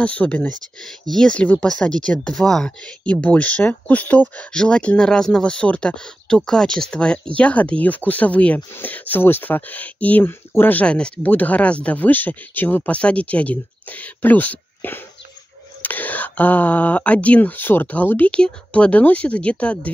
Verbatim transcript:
Особенность. Если вы посадите два и больше кустов, желательно разного сорта, то качество ягоды, ее вкусовые свойства и урожайность будет гораздо выше, чем вы посадите один. Плюс один сорт голубики плодоносит где-то